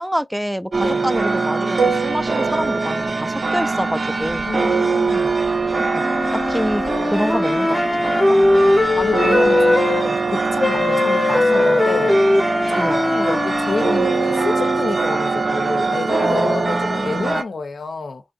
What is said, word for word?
다양하게 뭐 가족 단위로도 나뉘어서 술 마시는 사람도 많고 다 섞여 있어 가지고 음 딱히 그런 건 없는 것 같아요. 아니 왜냐면 곱창 엄청 맛있는데 저는 여기 저희 동네는 그 술집 분위기여 가지고 애가 먹는 게 좀 애매한 거예요.